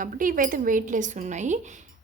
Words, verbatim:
కాబట్టి ఇవైతే వెయిట్లెస్ ఉన్నాయి.